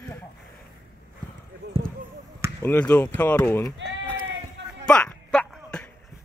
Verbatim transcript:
오늘도 평화로운 빠! 빠!